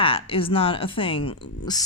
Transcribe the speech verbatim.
That is not a thing.